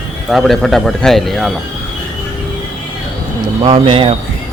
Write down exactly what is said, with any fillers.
તો આપણે ફટાફટ ખાઈ લઈએ. હાલો અમે